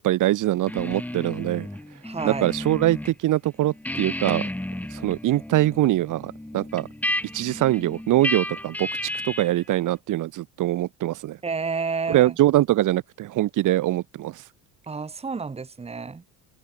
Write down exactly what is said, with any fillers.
ぱり大事だなとは思ってるので、だからはい。将来的なところっていうか、その引退後にはなんか一次産業、農業とか牧畜とかやりたいなっていうのはずっと思ってますね。これはえー、冗談とかじゃなくて本気で思ってます。あー、そうなんですね。